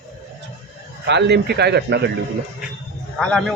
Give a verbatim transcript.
काल नेमकी काय घटना घडली तुला? काल आम्ही